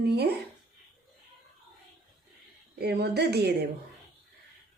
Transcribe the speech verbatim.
নিয়ে এর মধ্যে দিয়ে দেব।